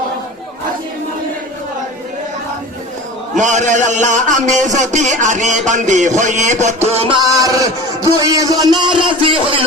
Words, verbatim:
মরে আল্লাহ আমি যদি আরে বান্দি হইব তোমার দুইজনে রাজি হইল